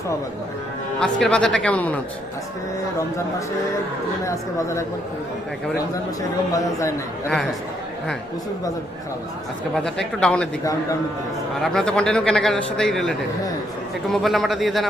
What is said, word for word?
আজকের বাজারটা কেমন মনে হচ্ছে? আজকে রমজান মাসে মানে আজকে বাজার একবার একেবারে রমজান মাসে এরকম বাজার যায় না। হ্যাঁ হ্যাঁ প্রচুর বাজার খারাপ আছে আজকে, বাজারটা একটু ডাউনের দিকে। আর আপনার তো কন্টিনিউ কেনাকাটার সাথেই রিলেটেড। হ্যাঁ, একটু মোবাইল নাম্বারটা দিয়ে দেন।